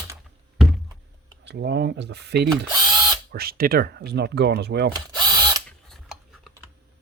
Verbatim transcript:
as long as the field or stator is not gone as well.